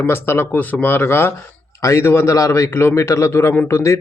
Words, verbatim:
ధర్మస్థలకు సుమారుగా ఐదు వందల అరవై కిలోమీటర్ల దూరం ఉంటుంది.